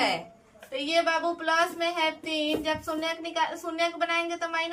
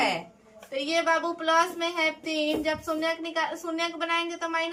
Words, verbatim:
है, तो ये बाबू प्लस में है तीन, जब शून्य निकाल शून्य को बनाएंगे तो माइनस